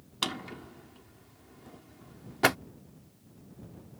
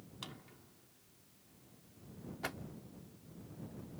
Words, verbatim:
(no speech)